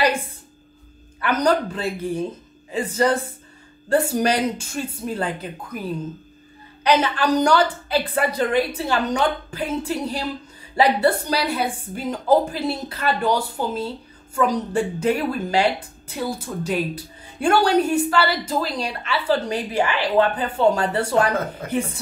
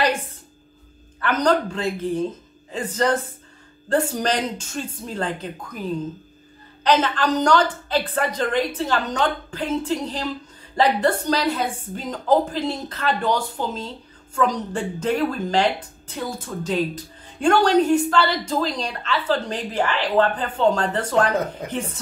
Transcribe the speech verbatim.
Guys, I'm not bragging. It's just this man treats me like a queen. And I'm not exaggerating. I'm not painting him. Like, this man has been opening car doors for me from the day we met till to date. You know, when he started doing it, I thought maybe I will perform at this one. He's